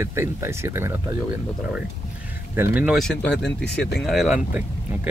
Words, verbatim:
setenta y siete, mira, está lloviendo otra vez. Del mil novecientos setenta y siete en adelante, ¿ok?